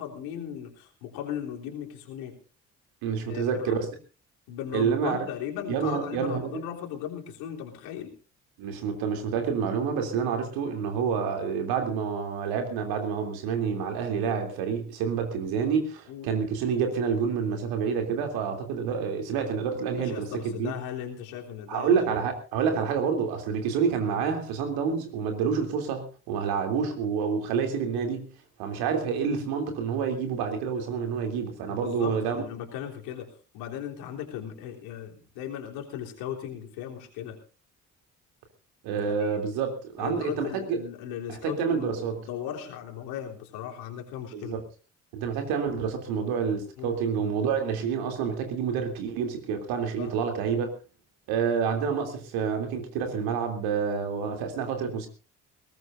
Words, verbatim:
مين مقابل انه يجيب ميكيسوني؟ مش آه، متذكر بس. بن بن اللي انا رمضان عارف، تقريبا، يا اه نهار يا ايمن نهار رمضان رفض وجاب ميكيسوني، انت متخيل؟ مش مت... مش متاكد من المعلومه، بس اللي انا عرفته ان هو بعد ما لعبنا، بعد ما هو موسيماني مع الاهلي لاعب فريق سيمبا التنزاني، كان مم. ميكيسوني جاب فينا الجول من مسافه بعيده كده، فاعتقد إدا- سمعت ان اداره الاهلي هي اللي ماشي يا اسطى، بس تمسكت ده بيه. هل انت شايف ان ده هقول لك على حاجه هقول لك على حاجه برضه، اصل ميكيسوني كان معاه في سان داونز وما ادالوش الفرصه وما لعبوش و- وخلاه يسيب النادي، فمش عارف هي ايه اللي في منطق ان هو يجيبه بعد كده ويصمم ان هو يجيبه، فانا برضه بالظبط، ما انا ده. بتكلم في كده. وبعدين انت عندك الم- آه، دايما اداره السكاوتنج فيها مشكله. آه يعني بالظبط، عندك انت اداره محتاج محتاج السكاوتنج تعمل ما دراسات. بتدورش على مواهب بصراحه، عندك فيها مشكله. بالظبط، انت محتاج تعمل دراسات في موضوع مم. السكاوتنج وموضوع الناشئين، اصلا محتاج تجيب مدرب تقيل يمسك قطاع الناشئين يطلع لك لعيبه. آه عندنا نقص في اماكن كتيره في الملعب، آه وفي اثناء فتره موسم